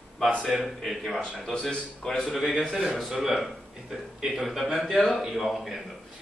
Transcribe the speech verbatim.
va a ser el que vaya. Entonces, con eso lo que hay que hacer es resolver este, esto que está planteado y lo vamos viendo.